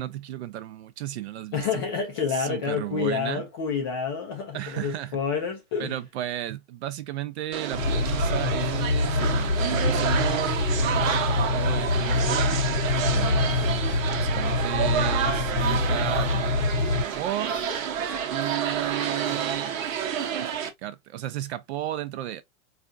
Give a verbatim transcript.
No te quiero contar mucho si no lo has visto. Es Claro, súper claro, buena. cuidado, cuidado. Spoilers. Pero pues básicamente la premisa es una persona que acaba de conocer y básicamente su hija lo atrapó y... ¿Cómo explicarte? O sea, se escapó dentro de